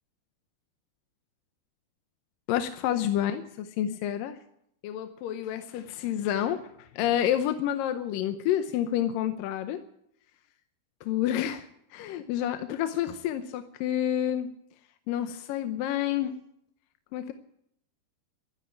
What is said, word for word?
Eu acho que fazes bem, sou sincera. Eu apoio essa decisão. Ah, eu vou-te mandar o link assim que o encontrar, porque já, por acaso foi recente, só que não sei bem como é que.